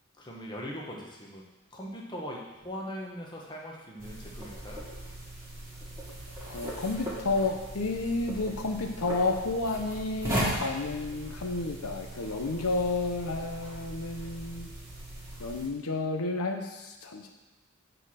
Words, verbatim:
그러면 열일곱 번째 질문. 컴퓨터와 호환하면서 사용할 수 있는 제품일까요? 어, 컴퓨터, 일부 컴퓨터와 호환이 가능합니다. 그러니까 연결하는, 연결을 할 수, 잠시